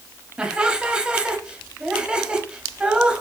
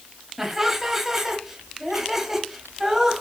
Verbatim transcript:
(no speech)